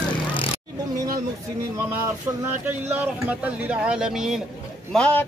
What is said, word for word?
من المحسنين وما أرسلناك إلا رحمة للعالمين ما